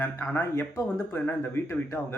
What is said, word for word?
ஆனால் எப்போ வந்து போயின்னா இந்த வீட்டை விட்டு அவங்க